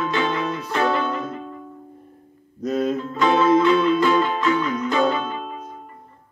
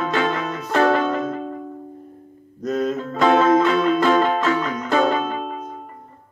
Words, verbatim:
The